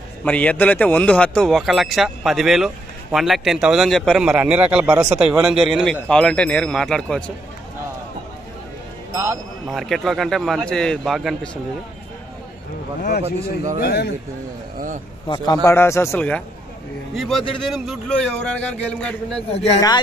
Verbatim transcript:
మరి ఎద్దులు అయితే వందు హత్తు ఒక లక్ష పదివేలు వన్ ల్యాక్ టెన్ థౌసండ్ చెప్పారు. మరి అన్ని రకాల భరోసాతో ఇవ్వడం జరిగింది. మీకు కావాలంటే నేరుగా మాట్లాడుకోవచ్చు. మార్కెట్లో కంటే మంచి బాగా కనిపిస్తుంది ఇది. కంపాడాల్సి అసలుగా ఈ పొద్దుడు దుడ్లు ఎవరైనా కానీ గెలుము కట్టుకున్నా